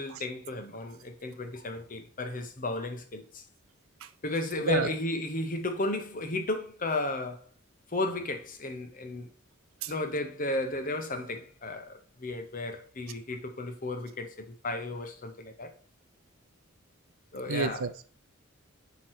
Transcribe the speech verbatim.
thing to him on in twenty seventeen for his bowling skills, because when Yeah, he he, he took only f- he took uh, four wickets in in no there there, there, there was something uh, weird where he, he took only four wickets in five overs, something like that. So yes, yeah, yes.